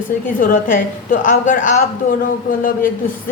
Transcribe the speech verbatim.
दूसरे की ज़रूरत है। तो अगर आप दोनों मतलब एक दूसरे